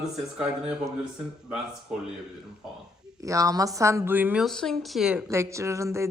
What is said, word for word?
Ses kaydını yapabilirsin, ben skorlayabilirim falan. Ya ama sen duymuyorsun ki lecturer'ın dediği.